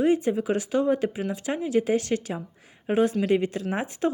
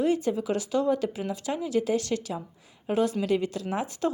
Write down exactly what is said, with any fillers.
Рекомендується використовувати при навчанні дітей шиттям розмірів від тринадцятого